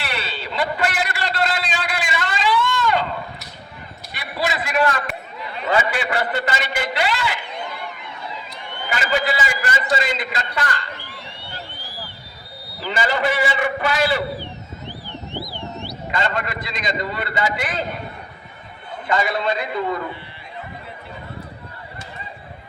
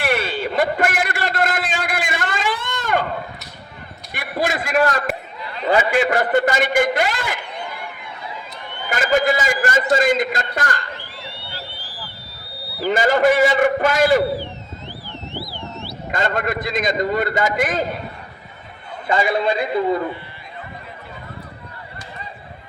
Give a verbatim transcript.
ముప్పై అడుగుల దూరాన్ని రాగాలి రామారావు. ఇప్పుడు సినిమా ఓకే. ప్రస్తుతానికైతే కడప జిల్లాకి ట్రాన్స్ఫర్ అయింది. కట్ట నలభై వేల రూపాయలు కడపకి వచ్చింది. ఇంకా దువ్వూరు దాటి చాగలమర్రి దువ్వూరు.